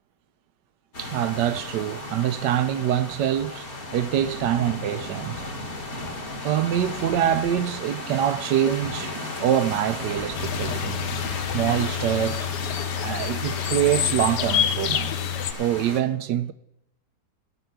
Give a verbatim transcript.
Ah, that's true. Understanding oneself, it takes time and patience. For me, food habits, it cannot change overnight realistically. Small steps, uh, it, it creates long-term improvement. So even simple